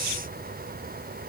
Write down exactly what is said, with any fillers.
(no speech)